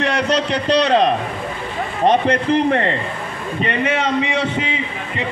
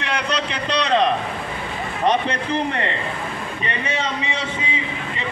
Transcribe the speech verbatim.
Εδώ και τώρα απαιτούμε γενναία μείωση και